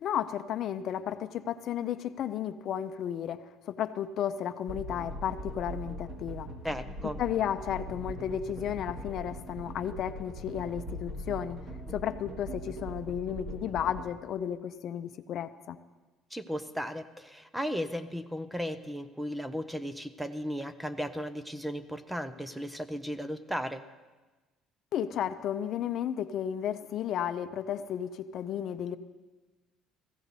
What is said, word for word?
No, certamente la partecipazione dei cittadini può influire, soprattutto se la comunità è particolarmente attiva. Ecco. Tuttavia, certo, molte decisioni alla fine restano ai tecnici e alle istituzioni, soprattutto se ci sono dei limiti di budget o delle questioni di sicurezza. Ci può stare. Hai esempi concreti in cui la voce dei cittadini ha cambiato una decisione importante sulle strategie da adottare? Sì, certo, mi viene in mente che in Versilia le proteste di cittadini e degli